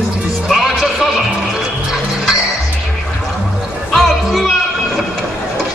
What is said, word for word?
Sprawa czasowa. Odbyła